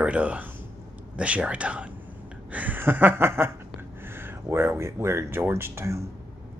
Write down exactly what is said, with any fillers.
to the Sheraton. Where are we? We're Georgetown.